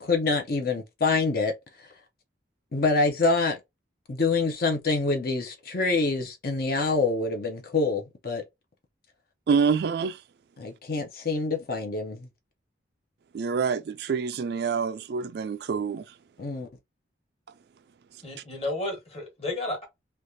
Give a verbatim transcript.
could not even find it. But I thought doing something with these trees in the owl would have been cool, but Mm-hmm. I can't seem to find him. You're right. The trees and the owls would have been cool. Mm. You, you know what? They got a